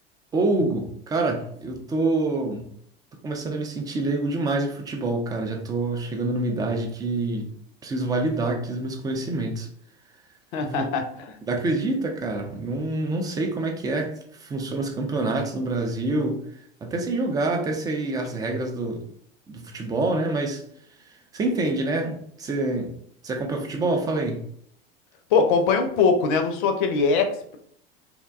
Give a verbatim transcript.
Ô, Hugo, cara, eu tô, tô começando a me sentir leigo demais em futebol, cara. Já tô chegando numa idade que preciso validar aqui os meus conhecimentos. Não acredita, cara? Não, não sei como é que é, que funcionam os campeonatos no Brasil. Até sei jogar, até sei as regras do, do futebol, né? Mas você entende, né? Você, você acompanha futebol? Fala aí. Pô, acompanho um pouco, né? Eu não sou aquele expert,